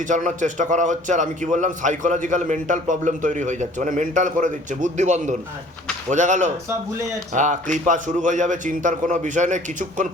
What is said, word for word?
চালানোর চেষ্টা করা হচ্ছে। আর আমি কি বললাম, সাইকোলজিক্যাল মেন্টাল প্রবলেম তৈরি হয়ে যাচ্ছে, মানে মেন্টাল করে দিচ্ছে, বুদ্ধিবন্ধন, বোঝা গেল? হ্যাঁ, কৃপা শুরু হয়ে যাবে, চিন্তার কোনো বিষয় নেই। কিছুক্ষণ